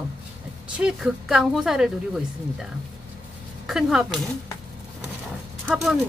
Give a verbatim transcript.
최극강 호사를 누리고 있습니다. 큰 화분. 화분